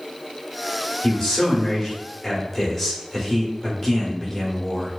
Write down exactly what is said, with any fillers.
He was so enraged at this that he again began war.